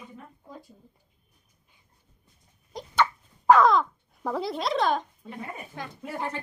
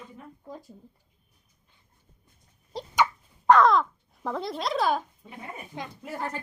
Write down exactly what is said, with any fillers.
কচু বাবা তুমি ঘেমে গেছো পুরো